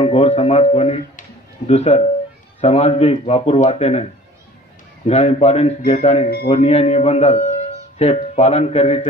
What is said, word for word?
गौर समाज कोनी दूसर समाज भी वापुर वाते ने घना इंपॉर्टेंस देता ने और नियम निबंधन से पालन कर रही